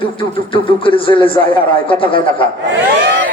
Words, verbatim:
টুক টুক টুক টুক করে চলে যায় আর কথা কয় না খা